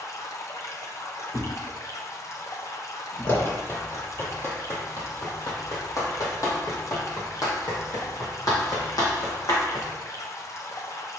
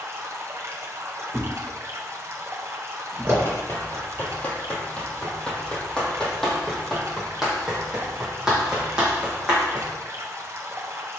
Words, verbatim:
(no speech)